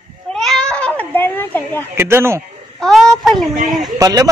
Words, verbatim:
ਕਿੱਧਰ ਨੂੰ? ਉਹ ਪੱਲੇ